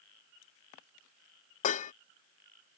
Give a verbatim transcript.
(no speech)